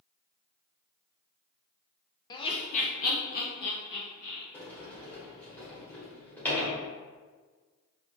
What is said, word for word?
(no speech)